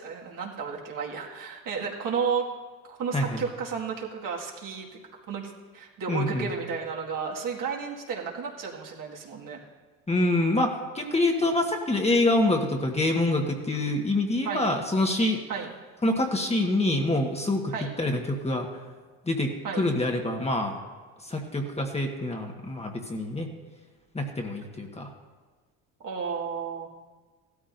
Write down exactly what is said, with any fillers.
なんて名前だっけ、まあいいや。え、なんかこの、この作曲家さんの曲が好きって、こので追いかけるみたいなのが、そういう概念自体がなくなっちゃうかもしれないですもんね。うん、まあ、逆に言うと、まあ、さっきの映画音楽とかゲーム音楽っていう意味で言えば、はい、そのシーン、はい、その各シーンにもうすごくぴったりな曲が出てくるんであれば、はい、まあ、作曲家性っていうのは、まあ別にね、なくてもいいというか。